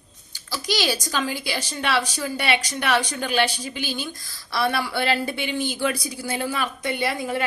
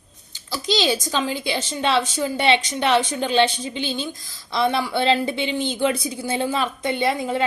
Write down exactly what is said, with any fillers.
Okay, കമ്മ്യൂണിക്കേഷന്റെ ആവശ്യമുണ്ട്, ആക്ഷന്റെ ആവശ്യമുണ്ട് റിലേഷൻഷിപ്പിൽ. ഇനിയും രണ്ടുപേരും ഈഗോ അടിച്ചിരിക്കുന്നതിലൊന്നും അർത്ഥമില്ല. നിങ്ങൾ